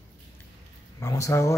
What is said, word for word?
Vamos ahora